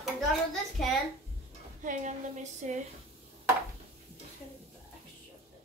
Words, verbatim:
I'm done with this can. Hang on, let me see.